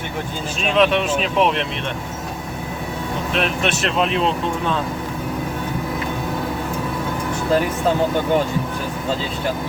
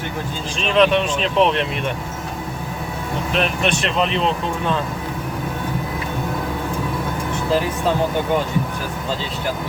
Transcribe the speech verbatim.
Żniwa to już nie powiem ile. Też się waliło kurna. czterysta motogodzin przez dwadzieścia dni.